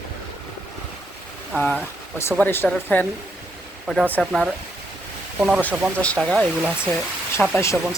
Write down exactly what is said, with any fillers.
ওই সুপার স্টারের ফ্যান ওইটা হচ্ছে আপনার পনেরোশো পঞ্চাশ টাকা, এগুলো হচ্ছে সাতাইশশো পঞ্চাশ